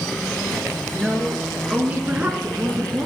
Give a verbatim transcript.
No, only perhaps it was a